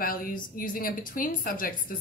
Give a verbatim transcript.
While use, using a between subjects